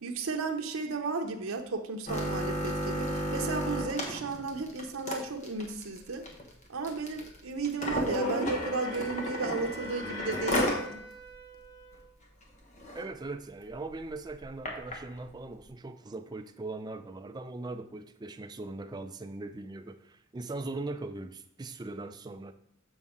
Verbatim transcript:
yükselen bir şey de var gibi ya, toplumsal muhalefet gibi. Mesela bu Z kuşağından hep insanlar çok ümitsizdi. Ama benim ümidim var ya, bence o kadar göründüğü ve anlatıldığı gibi de değil. Evet evet yani, ama benim mesela kendi arkadaşlarımdan falan olsun çok fazla politik olanlar da vardı ama onlar da politikleşmek zorunda kaldı senin dediğin gibi. İnsan zorunda kalıyor bir, bir süreden sonra.